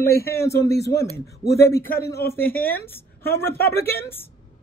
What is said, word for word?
lay hands on these women? Will they be cutting off their hands? Huh, Republicans?